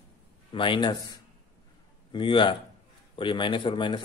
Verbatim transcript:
minus mu R, और ये minus और माइनस